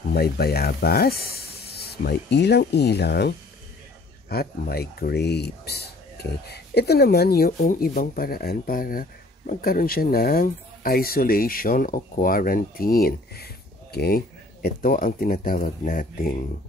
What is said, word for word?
May bayabas, may ilang-ilang, at may grapes. Okay. Ito naman yung ibang paraan para magkaroon siya ng isolation o quarantine. Okay. Ito ang tinatawag nating